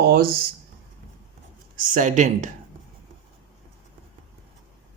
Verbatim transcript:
was saddened